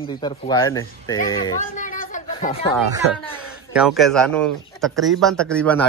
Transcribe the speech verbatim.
ਦੀ ਤਰਫੋਂ ਆਏ ਨੇ ਤੇ ਕਿਉਂਕਿ ਸਾਨੂੰ ਤਕਰੀਬਨ ਤਕਰੀਬਨ